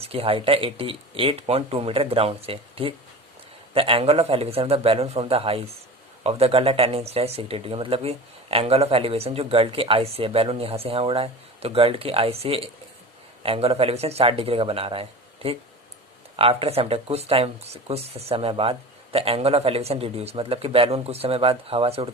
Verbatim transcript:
इसकी हाइट है अठासी पॉइंट टू मीटर ग्राउंड से, ठीक। The angle of elevation of the balloon from the हाइस of the girl ten inch है सिक्सटी डिग्री, मतलब कि एंगल ऑफ एलिवेशन जो गर्ल की आइस से, बैलून यहाँ से यहाँ उड़ा है तो गर्ल की आइस से एंगल ऑफ एलिवेशन साठ डिग्री का बना रहा है, ठीक। आफ्टर सम टाइम, कुछ टाइम कुछ समय बाद the angle of elevation reduce, मतलब कि बैलून कुछ समय बाद हवा से उड़